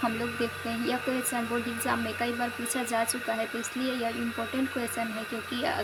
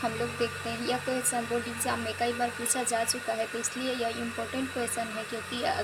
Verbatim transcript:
हम लोग देखते हैं यह क्वेश्चन बोर्ड एग्जाम में कई बार पूछा जा चुका है, तो इसलिए यह इम्पोर्टेंट क्वेश्चन है, क्योंकि